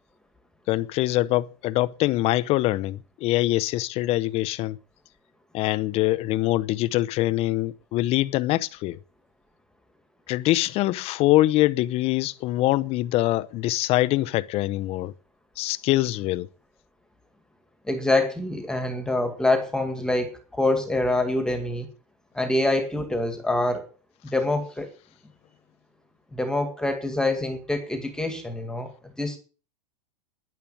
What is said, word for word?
Countries adopt, adopting micro learning, A I assisted education, and uh, remote digital training will lead the next wave. Traditional four year degrees won't be the deciding factor anymore. Skills will. Exactly, and uh, platforms like Coursera, Udemy, and A I tutors are democra- democratizing tech education. You know, this